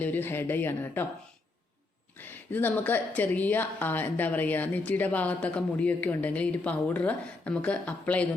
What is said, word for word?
ഒരു head I ആണ് കേട്ടോ. ഇത് നമുക്ക് ചെറിയ എന്താ പറയുക നെറ്റിയുടെ ഭാഗത്തൊക്കെ മുടിയൊക്കെ ഉണ്ടെങ്കിൽ ഈ പൗഡർ നമുക്ക് അപ്ലൈ ചെയ്ത്